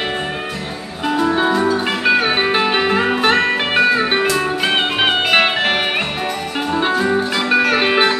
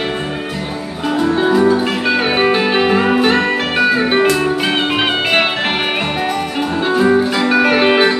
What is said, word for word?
(no speech)